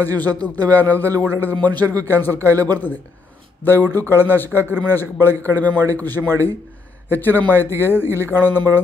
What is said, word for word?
ಜೀವಸತ್ವ ನೆಲದಲ್ಲಿ ಓಡಾಡಿದರೆ ಮನುಷ್ಯರಿಗೂ ಕ್ಯಾನ್ಸರ್ ಕಾಯಿಲೆ ಬರ್ತದೆ. ದಯವಿಟ್ಟು ಕಳೆನಾಶಕ ಕ್ರಿಮಿನಾಶಕ ಬಳಕೆ ಕಡಿಮೆ ಮಾಡಿ ಕೃಷಿ ಮಾಡಿ. ಹೆಚ್ಚಿನ ಮಾಹಿತಿಗೆ ಇಲ್ಲಿ ಕಾಣುವ ನಂಬರ್ಗಳನ್ನು